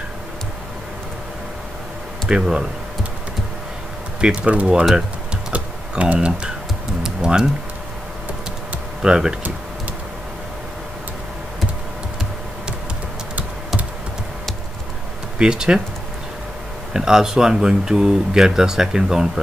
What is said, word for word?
paper paper wallet account one private की paste here, and also I'm going to get the second account